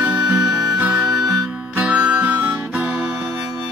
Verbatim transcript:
(no speech)